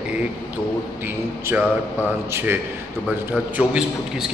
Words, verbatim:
एक दो तीन चार पाँच छः, तो बजट चौबीस फुट की इसकी